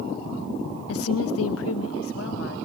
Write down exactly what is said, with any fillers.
as soon as the improvement is well marked.